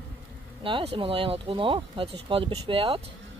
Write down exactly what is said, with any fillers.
Na, ist immer noch einer drunter, hat sich gerade beschwert.